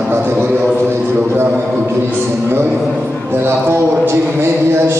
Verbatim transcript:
Categoria opt kilograme cu Chris Senior de la Power Gym Media.